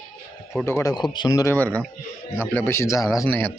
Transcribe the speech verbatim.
Photo काढा खूप सुंदर आहे बरं का. आपल्यापाशी जागाच नाही आता.